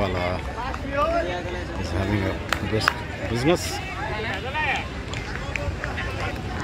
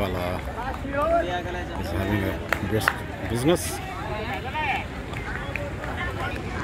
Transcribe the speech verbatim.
Wala is having a brisk business.